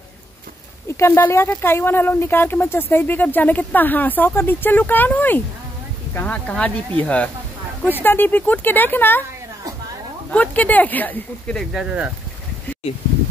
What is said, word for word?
Ikan dalia ke kaiwan halong dikar ke macam snake भी कब जाने कितना हासाओ का दीचे लुकान होई कहाँ कहाँ डीपी है कुछ ना डीपी कूट के देख ना कूट के देख कूट के देख जा जा जा